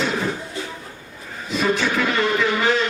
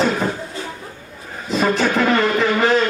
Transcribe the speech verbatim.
स्वच्छता में होते हुए